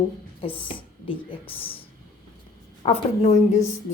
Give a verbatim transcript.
S dx. After knowing this,